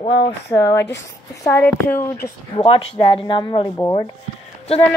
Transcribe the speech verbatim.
Well, so I just decided to just watch that, and I'm really bored. So then